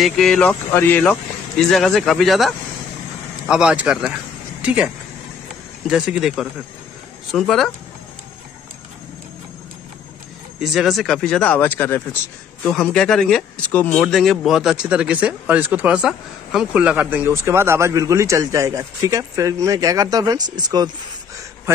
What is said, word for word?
एक ये लॉक और ये लॉक इस जगह से काफी ज्यादा आवाज कर रहा है, ठीक है। जैसे कि देख पा रहे, सुन पा रहा, इस जगह से काफी ज्यादा आवाज कर रहे हैं फ्रेंड्स। तो हम क्या करेंगे, इसको मोड़ देंगे बहुत अच्छी तरीके से और इसको थोड़ा सा हम खुला कर देंगे, उसके बाद आवाज बिल्कुल ही चल जाएगा, ठीक है। फिर मैं क्या करता हूँ फ्रेंड्स, इसको